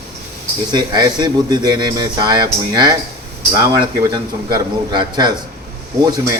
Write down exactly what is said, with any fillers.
इसे ऐसी बुद्धि देने में सहायक हुई हैं। रावण के वचन सुनकर मूर्ख राक्षस पूंछ में